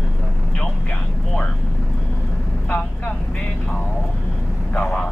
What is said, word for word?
中港二，唐港北头，到啊。